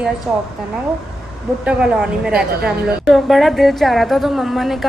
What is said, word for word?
यार शौक था ना वो भुट्टो कॉलोनी में रहते थे हम लोग, तो बड़ा दिल चाह रहा था, तो मम्मा ने कहा